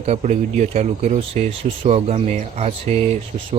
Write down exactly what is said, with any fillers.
આપણે વિડીયો ચાલુ કર્યો છે સુસવા ગામે। આ છે સુસવા